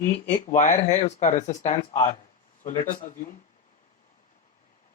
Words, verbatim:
कि एक वायर है, उसका रेसिस्टेंस आर है. So let us assume